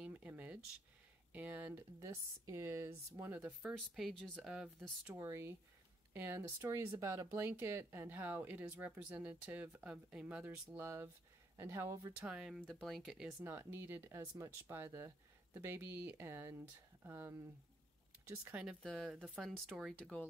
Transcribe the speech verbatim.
image. And this is one of the first pages of the story. And the story is about a blanket and how it is representative of a mother's love, and how over time the blanket is not needed as much by the, the baby, and um, just kind of the, the fun story to go